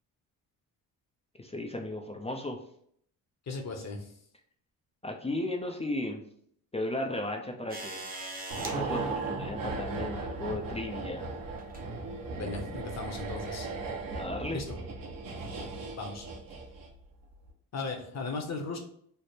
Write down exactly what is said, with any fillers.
¿Qué se dice, amigo Formoso? ¿Qué se cuece? Aquí viendo si te doy la revancha para que tengas la oportunidad de empatarme en el juego de trivia. Venga, empezamos entonces. A darle. Listo. Vamos. A ver, además del Rus...